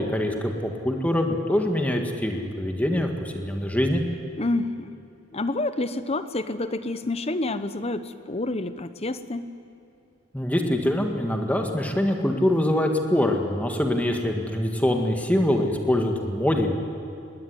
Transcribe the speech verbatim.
Корейская поп-культура тоже меняет стиль поведения в повседневной жизни. Мгм. А бывают ли ситуации, когда такие смешения вызывают споры или протесты? Действительно, иногда смешение культур вызывает споры, но особенно если традиционные символы используют в моде.